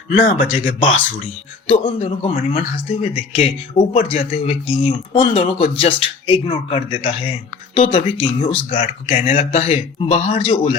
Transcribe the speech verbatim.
ना बजेगी बांसुरी। तो उन दोनों को मणिमन हंसते हुए देख के ऊपर जाते हुए किंग यू उन दोनों को जस्ट इग्नोर कर देता है। तो तभी किंग यू उस गार्ड को कहने लगता है, बाहर जो